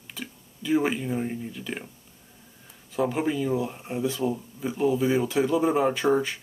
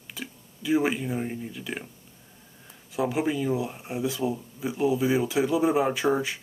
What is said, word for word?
do what you know you need to do. So I'm hoping you will, uh, this will, little video will tell you a little bit about our church,